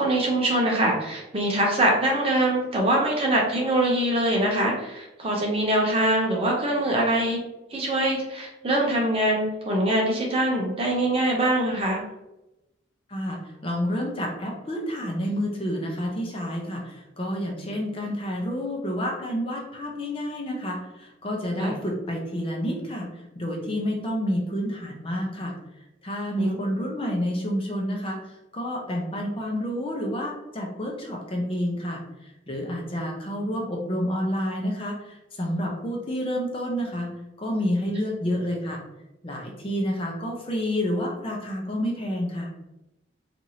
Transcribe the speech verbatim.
ในชุมชนนะคะมีทักษะดั้งเดิมแต่ว่าไม่ถนัดเทคโนโลยีเลยนะคะพอจะมีแนวทางหรือว่าเครื่องมืออะไรที่ช่วยเริ่มทำงานผลงานดิจิทัลได้ง่ายๆบ้างนะคะค่ะลองเริ่มจากแอปพื้นฐานในมือถือนะคะที่ใช้ค่ะก็อย่างเช่นการถ่ายรูปหรือว่าการวาดภาพง่ายๆนะคะก็จะได้ฝึกไปทีละนิดค่ะโดยที่ไม่ต้องมีพื้นฐานมากค่ะถ้ามีคนอืมรุ่นใหม่ในชุมชนนะคะก็แบ่งปันความรู้หรือว่าจัดเวิร์กช็อปกันเองค่ะหรืออาจจะเข้าร่วมอบรมออนไลน์นะคะสำหรับผู้ที่เริ่มต้นนะคะก็มีให้เลือกเยอะเลยค่ะหลายที่นะคะก็ฟรีหรือว่าราคาก็ไม่แพงค่ะ